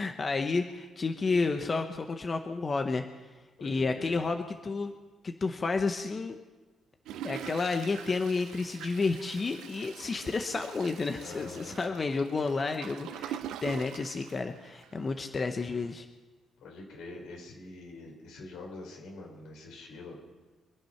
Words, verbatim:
Aí tive que só, só continuar com o hobby, né? E aquele hobby que tu, que tu faz assim, é aquela linha tênue entre se divertir e se estressar muito, né? Você, você sabe bem, jogo online, jogo internet assim, cara, é muito estresse às vezes. Pode crer, esse, esses jogos assim, mano, nesse estilo,